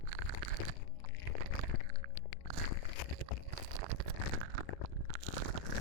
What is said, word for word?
(no speech)